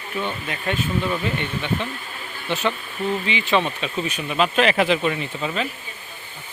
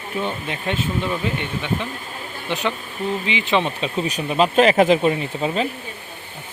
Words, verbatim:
তো দেখাই সুন্দরভাবে, এই যে দেখেন দর্শক, খুবই চমৎকার, খুবই সুন্দর, মাত্র এক হাজার করে নিতে পারবেন।